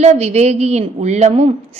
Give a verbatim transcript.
உள்ள விவேகியின் உள்ளமும்